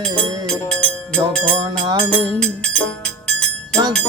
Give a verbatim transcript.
যখন আমি